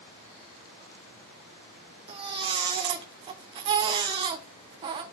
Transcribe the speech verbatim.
(no speech)